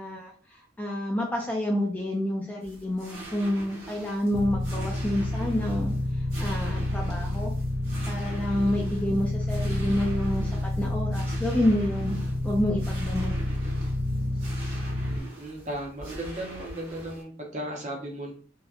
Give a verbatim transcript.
uh, mapasaya mo din yung sarili mo kung kailangan mong magbawas minsan ng uh, trabaho para lang maibigay mo sa sarili mo yung sapat na oras, gawin mo yun, huwag mong ipagdamot. Tama, maganda, maganda ng pagkakasabi mo